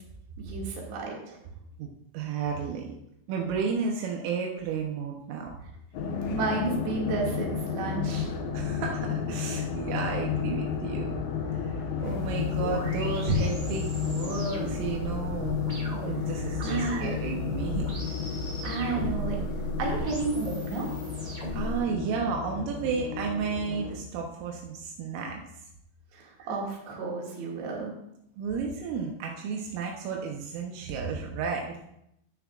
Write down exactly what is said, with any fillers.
You survived. Barely. My brain is in airplane mode now. Mine's been there since lunch. Yeah, I agree with you. Oh my god, those hectic works, you know, this is just getting me. I know, like, are you heading home now? Ah, yeah, on the way, I might stop for some snacks. Of course you will. Listen, actually, snacks are essential, right?